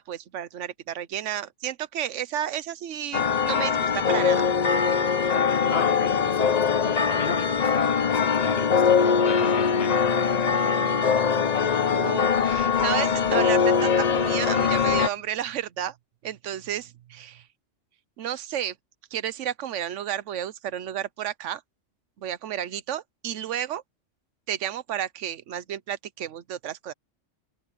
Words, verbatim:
puedes prepararte una arepita rellena. Siento que esa, esa sí no me disgusta para nada. Ah, ok. ¿Sabes? Hablar de tanta comida a mí ya me dio hambre, la verdad. Entonces, no sé, quiero ir a comer a un lugar, voy a buscar un lugar por acá, voy a comer alguito y luego te llamo para que más bien platiquemos de otras cosas.